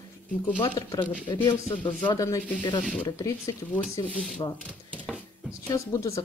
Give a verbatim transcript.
Инкубатор прогрелся до заданной температуры тридцать восемь и два. Сейчас буду